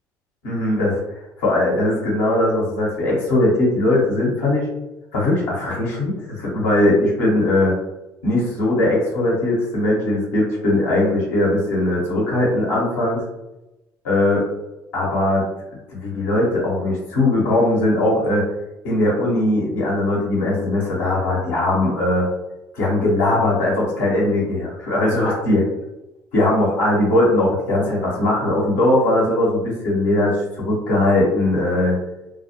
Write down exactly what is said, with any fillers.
Mhm, das, vor allem, das ist genau das, was du sagst, wie extrovertiert die Leute sind, fand ich, war wirklich erfrischend, weil ich bin äh, nicht so der extrovertierteste Mensch, den es gibt. Ich bin eigentlich eher ein bisschen äh, zurückhaltend anfangs, äh, aber wie die Leute auf mich zugekommen sind, auch äh, in der Uni, die anderen Leute, die im ersten Semester da waren, die haben, äh, die haben gelabert, als ob es kein Ende gäbe. Also die, die haben auch alle, die wollten auch die ganze Zeit was machen. Auf dem Dorf war das immer so ein bisschen, jeder hat sich zurückgehalten. Äh,